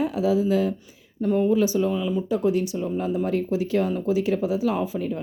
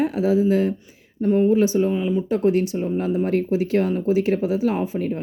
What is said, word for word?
அதாவது இந்த நம்ம ஊரில் சொல்லுவாங்க முட்டை கொதின்னு சொல்லுவோம்ல, அந்த மாதிரி கொதிக்க அந்த கொதிக்கிற பதத்தில் ஆஃப் பண்ணிவிடுவேன்.